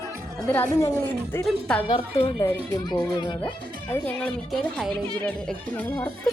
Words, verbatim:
അന്നേരം അത് ഞങ്ങൾ ഇതിലും തകർത്തുകൊണ്ടായിരിക്കും പോകുന്നത്. അത് ഞങ്ങൾ മിക്കവാറും ഹൈ റേഞ്ചിലേക്ക് ഞങ്ങൾ ഉറപ്പ്